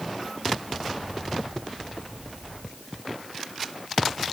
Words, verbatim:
(no speech)